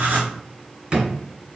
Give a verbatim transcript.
(no speech)